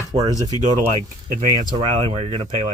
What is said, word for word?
Whereas if you go to like Advance or Riley, where you're going to pay like